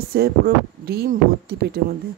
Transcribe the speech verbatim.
সে পুরো ডিম ভর্তি পেটের মধ্যে।